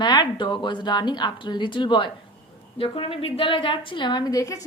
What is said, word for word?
Mad dog was running after little boy. যখন আমি বিদ্যালয়ে যাচ্ছিলাম আমি দেখেছি